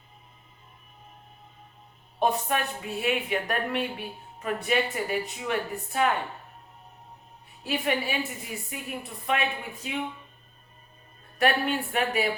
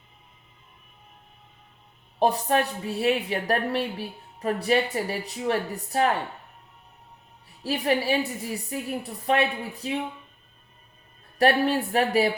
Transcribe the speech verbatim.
of such behavior that may be projected at you at this time. If an entity is seeking to fight with you, that means that they are